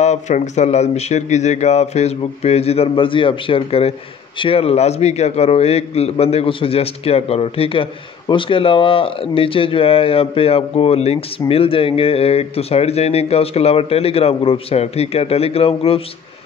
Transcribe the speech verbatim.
आप फ्रेंड के साथ लाजमी शेयर कीजिएगा, फेसबुक पे जिधर मर्जी आप शेयर करें, शेयर लाजमी क्या करो, एक बंदे को सजेस्ट क्या करो, ठीक है। उसके अलावा नीचे जो है यहाँ पे आपको लिंक्स मिल जाएंगे, एक तो साइट ज्वाइनिंग का, उसके अलावा टेलीग्राम ग्रुप्स हैं, ठीक है। Telegram groups